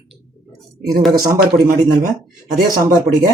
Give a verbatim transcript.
ಇದು ಇವಾಗ ಸಾಂಬಾರು ಪುಡಿ ಮಾಡಿದ್ನಲ್ವ, ಅದೇ ಸಾಂಬಾರು ಪುಡಿಗೆ